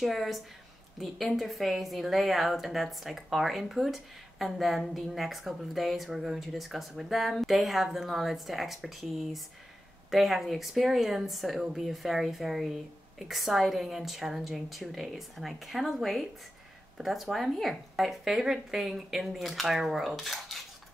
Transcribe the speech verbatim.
pictures, the interface, the layout, and that's like our input. And then the next couple of days we're going to discuss it with them. They have the knowledge, the expertise, they have the experience, so it will be a very, very exciting and challenging two days. And I cannot wait, but that's why I'm here. My favorite thing in the entire world